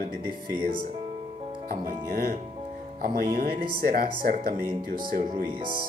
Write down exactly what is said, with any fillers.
de defesa. Amanhã, amanhã ele será certamente o seu juiz.